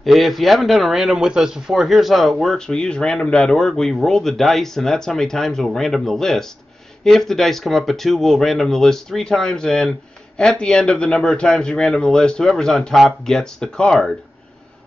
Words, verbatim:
If you haven't done a random with us before, here's how it works. We use random dot org. We roll the dice, and that's how many times we'll random the list. If the dice come up a two, we'll random the list three times, and at the end of the number of times we random the list, whoever's on top gets the card.